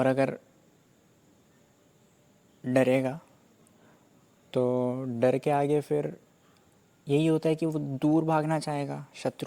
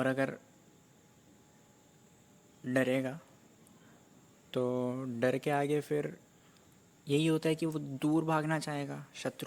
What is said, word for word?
और अगर डरेगा तो डर के आगे फिर यही होता है कि वो दूर भागना चाहेगा शत्रु